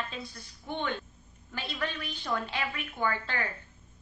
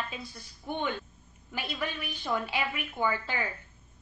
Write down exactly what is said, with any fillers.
natin sa school. May evaluation every quarter.